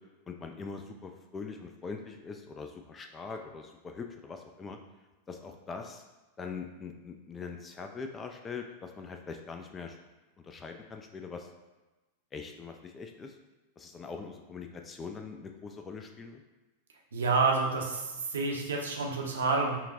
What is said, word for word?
und man immer super fröhlich und freundlich ist oder super stark oder super hübsch oder was auch immer, dass auch das dann 'n 'n 'nen Zerrbild darstellt, dass man halt vielleicht gar nicht mehr sch unterscheiden kann später, was echt und was nicht echt ist, dass es dann auch in unserer Kommunikation dann 'ne große Rolle spielen wird? Ja, also das sehe ich jetzt schon total.